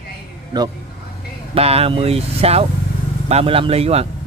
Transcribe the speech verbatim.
được ba mươi sáu ba mươi lăm ly các bạn,